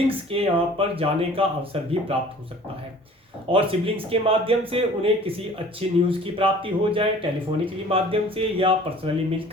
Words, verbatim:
siblings के यहाँ पर जाने का अवसर भी प्राप्त हो सकता है और सिबलिंग्स के माध्यम से उन्हें किसी अच्छी न्यूज़ की प्राप्ति हो जाए, टेलीफोनिकली माध्यम से या पर्सनली मिल